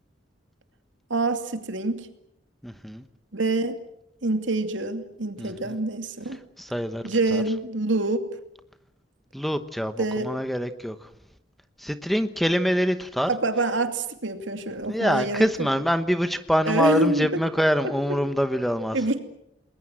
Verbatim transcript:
A string, Hı hı. B integer, Hı integer hı. neyse. Sayıları C tutar. loop, Loop, cevap okumana D. gerek yok. String kelimeleri tutar. Bak bak ben artistik mi yapıyorum şimdi, okumana Ya gerek yok. kısmen ben bir buçuk puanımı alırım cebime koyarım, umurumda bile olmaz. Bir, bu-